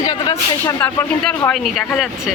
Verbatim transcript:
যতটা স্টেশন তারপর কিন্তু আর হয়নি, দেখা যাচ্ছে।